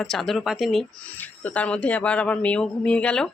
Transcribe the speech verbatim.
চাদরও পাতেনি। তো তার মধ্যে আবার আমার মেয়েও ঘুমিয়ে গেল।